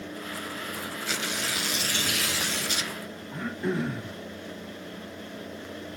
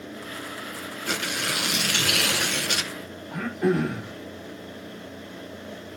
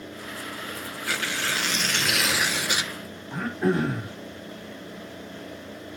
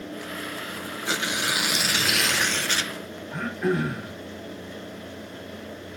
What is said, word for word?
(no speech)